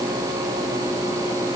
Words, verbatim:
(no speech)